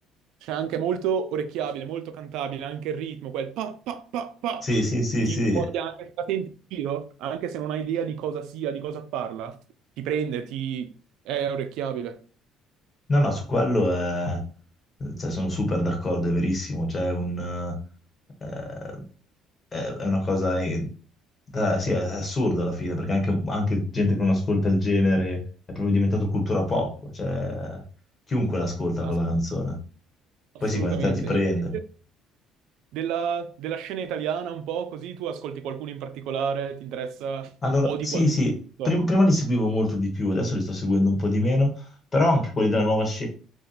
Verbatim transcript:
Cioè anche molto orecchiabile, molto cantabile, anche il ritmo, quel pa pa pa pa, Sì, sì, sì, ti sì. voglia anche sta senti il filo, anche se non hai idea di cosa sia, di cosa parla, ti prende, ti... è orecchiabile. No, no, su quello è... cioè, sono super d'accordo, è verissimo. Cioè, un, eh, è è una cosa... eh, da- sì, è assurda alla fine, perché anche, anche gente che non ascolta il genere è proprio diventato cultura pop. Cioè, chiunque l'ascolta quella Ass- canzone. Poi sì, quando te ti Assolutamente. E prende. de- della, della scena italiana un po' così, tu ascolti qualcuno in particolare, ti interessa, o Allora, di sì, qualcuno? sì, prim- prima li seguivo molto di più, adesso li sto seguendo un po' di meno, però anche quelli della nuova scena.